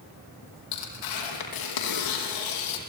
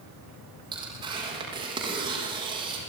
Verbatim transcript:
(no speech)